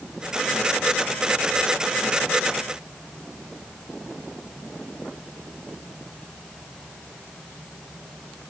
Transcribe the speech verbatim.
(no speech)